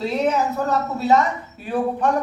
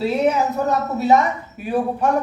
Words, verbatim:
तो ये आंसर आपको मिला योगफल